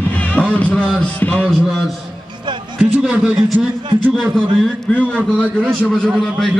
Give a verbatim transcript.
Dağılcılar, dağılcılar. Küçük orta küçük, küçük orta büyük, büyük ortada güreş yapacak olan bekler.